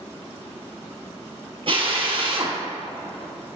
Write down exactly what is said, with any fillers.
(no speech)